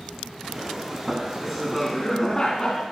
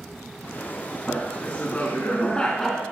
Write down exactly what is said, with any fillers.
(no speech)